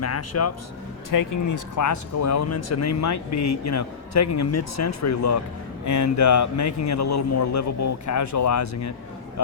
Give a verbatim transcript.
mashups, taking these classical elements, and they might be, you know, taking a mid-century look and uh, making it a little more livable, casualizing it.